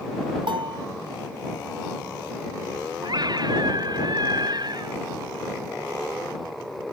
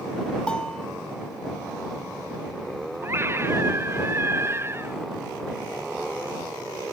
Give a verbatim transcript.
(no speech)